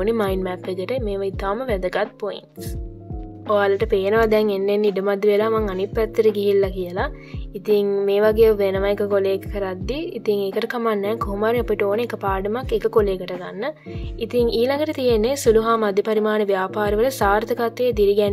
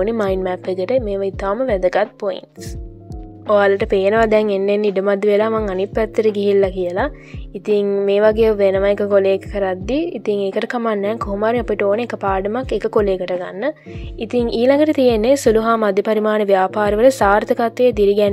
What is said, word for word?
ඕනේ මයින්ඩ් මේප් එකට. මේවා ඉතාම වැදගත් පොයින්ට්ස්. ඔයාලට පේනවා දැන් එන්න එන්න ඉඩමද්ද වෙලා මං අනිත් පැත්තට ගිහිල්ලා කියලා. ඉතින් මේ වගේ වෙනම එක කොලයක කරද්දී ඉතින් ඒකට කමක් නැහැ. කොහොම හරි අපිට ඕනේ එක පාඩමක් එක කොලයකට ගන්න. ඉතින් ඊළඟට තියෙන්නේ සුළු හා මධ්‍ය පරිමාණ ව්‍යාපාරවල සාර්ථකත්වයේ දිරිගැන්වීම